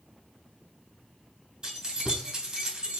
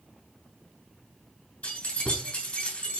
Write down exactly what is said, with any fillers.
(no speech)